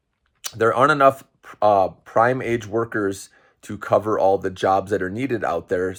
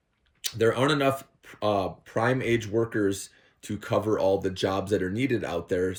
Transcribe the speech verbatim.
there aren't enough uh, prime age workers to cover all the jobs that are needed out there.